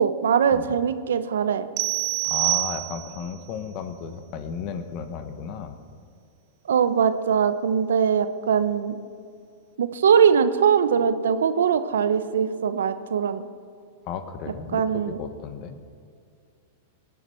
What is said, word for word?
말을 재밌게 잘해. 아, 약간 방송감도 약간 있는 그런 사람이구나. 어, 맞아. 근데 약간 목소리는 처음 들을 때 호불호 갈릴 수 있어, 말투랑. 아, 그래? 목소리가 약간, 어떤데?